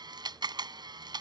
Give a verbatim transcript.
(no speech)